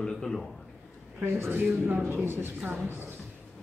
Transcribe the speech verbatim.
Praise you, Lord Jesus Christ.